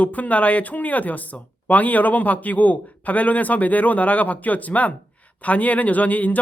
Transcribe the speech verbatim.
높은 나라의 총리가 되었어. 왕이 여러 번 바뀌고 바벨론에서 메대로 나라가 바뀌었지만 다니엘은 여전히 인정